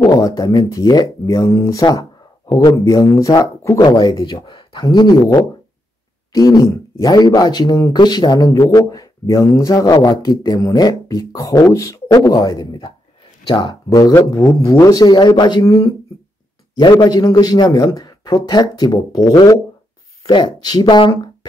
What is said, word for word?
뽑아왔다면 뒤에 명사 혹은 명사구가 와야 되죠. 당연히 요거 thinning, 얇아지는 것이라는 요거 명사가 왔기 때문에 because of가 와야 됩니다. 자, 뭐가, 무, 무엇에 얇아지는, 얇아지는 것이냐면 protective, 보호, fat, 지방,